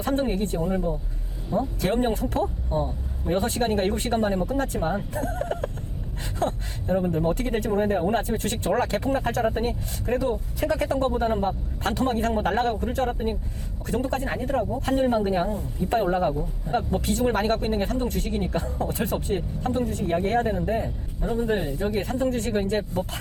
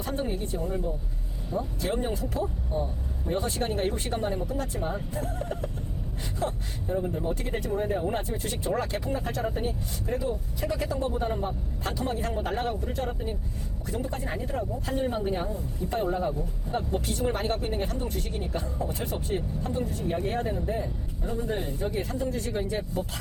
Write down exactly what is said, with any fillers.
삼성 얘기지. 오늘 뭐 어? 계엄령 선포? 어, 뭐 여섯 시간인가 일곱 시간 만에 뭐 끝났지만 여러분들 뭐 어떻게 될지 모르겠는데 오늘 아침에 주식 졸라 개폭락할 줄 알았더니 그래도 생각했던 것보다는 막 반토막 이상 뭐 날아가고 그럴 줄 알았더니 그 정도까지는 아니더라고. 환율만 그냥 이빨 올라가고. 그러니까 뭐 비중을 많이 갖고 있는 게 삼성 주식이니까 어쩔 수 없이 삼성 주식 이야기 해야 되는데, 여러분들 저기 삼성 주식을 이제 뭐